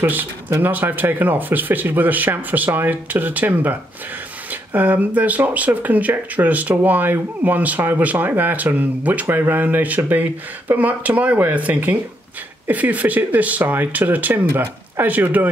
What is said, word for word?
was the nut I've taken off was fitted with a chamfer side to the timber. Um, there's lots of conjecture as to why one side was like that and which way round they should be, but my, to my way of thinking, if you fit it this side to the timber, as you're doing